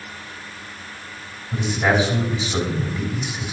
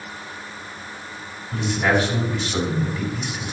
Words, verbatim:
This is absolutely certainly. This is